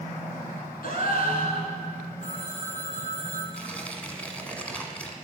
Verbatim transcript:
(no speech)